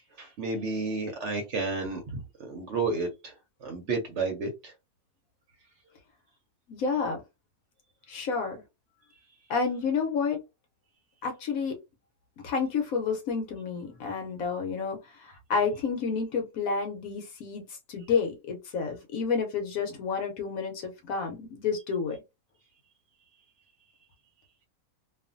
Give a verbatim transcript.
Maybe I can uh, grow it uh, bit by bit. Yeah, sure. And you know what? Actually, thank you for listening to me. And, uh, you know, I think you need to plant these seeds today itself, even if it's just one or two minutes of calm. Just do it.